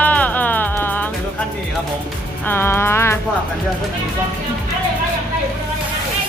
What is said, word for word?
เออเออเออเป็นรถคันนี้ครับผมอ๋อพวกกันเยอะก็ดีก็